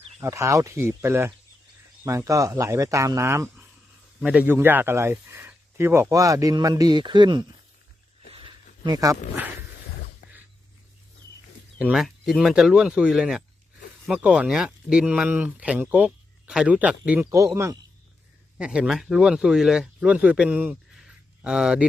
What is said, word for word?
เอาเท้าถีบไปเลยมันก็ไหลไปตามน้ำไม่ได้ยุ่งยากอะไรที่บอกว่าดินมันดีขึ้นนี่ครับเห็นไหมดินมันจะล้วนซุยเลยเนี่ยเมื่อก่อนเนี้ยดินมันแข็งโก๊กใครรู้จักดินโก๊ะมั่งเนี่ยเห็นไหมล้วนซุยเลยล้วนซุยเป็นเอ่อดิน